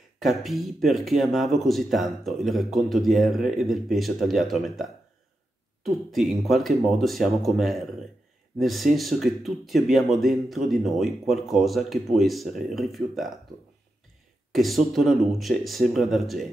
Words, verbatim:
Capii perché amavo così tanto il racconto di R e del pesce tagliato a metà. Tutti in qualche modo siamo come R, nel senso che tutti abbiamo dentro di noi qualcosa che può essere rifiutato, che sotto la luce sembra d'argento.